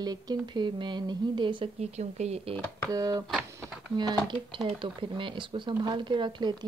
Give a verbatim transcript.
लेकिन फिर मैं नहीं दे सकी क्योंकि ये एक गिफ्ट है, तो फिर मैं इसको संभाल के रख लेती